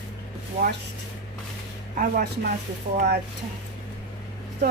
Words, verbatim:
washed. I washed mine before I